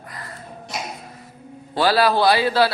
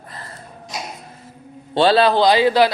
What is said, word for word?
Walahu aidan